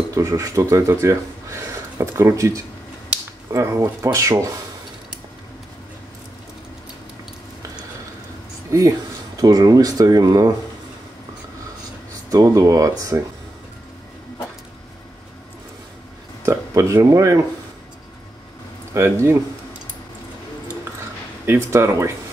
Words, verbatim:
Тоже что-то этот я открутить. А, вот, пошел. И тоже выставим на сто двадцать. Так, поджимаем. Один. И второй.